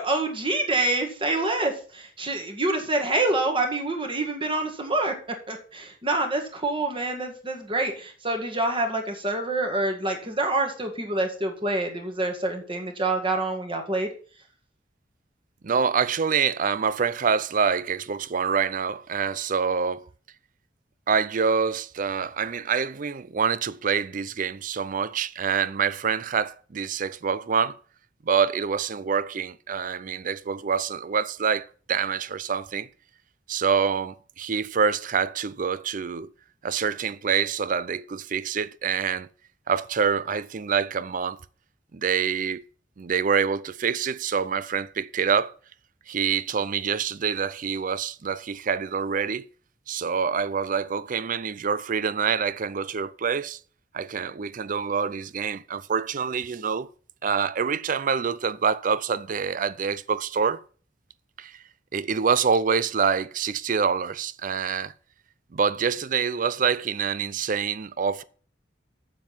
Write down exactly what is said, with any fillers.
O G days, say less. Shit, if you would have said Halo, I mean, we would have even been on to some more. Nah, that's cool, man. That's that's great. So, did y'all have like a server or like, because there are still people that still play it. Was there a certain thing that y'all got on when y'all played? No, actually, uh, my friend has like Xbox One right now, and so I just, uh, I mean, I've been wanted to play this game so much, and my friend had this Xbox One, but it wasn't working. I mean, the Xbox wasn't was like damaged or something, so he first had to go to a certain place so that they could fix it, and after I think like a month, they they were able to fix it. So my friend picked it up. He told me yesterday that he was that he had it already. So I was like, okay, man, if you're free tonight, I can go to your place. I can we can download this game. Unfortunately, you know, uh, every time I looked at Black Ops at the at the Xbox store, it, it was always like sixty dollars. Uh, but yesterday it was like in an insane off